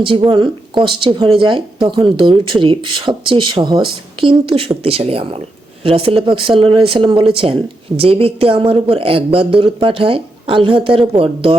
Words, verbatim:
জীবন কষ্টে ভরে যায় তখন দরুদ শরীফ সবচেয়ে সহজ কিন্তু শক্তিশালী আমল। রাসূল পাক সাল্লাল্লাহু আলাইহি সাল্লাম বলেছেন, যে ব্যক্তি আমার উপর একবার দরুদ পাঠায় আল্লাহ তার উপর